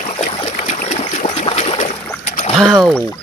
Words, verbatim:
Wow,